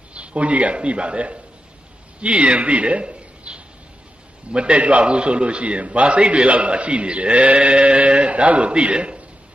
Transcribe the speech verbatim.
ဘုန်းကြီးကသိပါတယ်ကြည့်ရင်သိတယ်မတက်ကြွဘူးဆိုလို့ရှိရင်ဘာစိတ်တွေလောက်သာရှိနေတယ်ဒါကိုသိတယ်